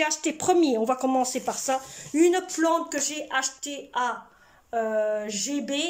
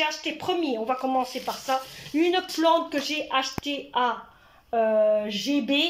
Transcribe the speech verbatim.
J'ai acheté premier, on va commencer par ça, une plante que j'ai achetée à euh, G B,